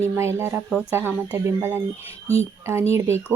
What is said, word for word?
ನಿಮ್ಮ ಎಲ್ಲರ ಪ್ರೋತ್ಸಾಹ ಮತ್ತು ಬೆಂಬಲ ಈ ನೀಡಬೇಕು.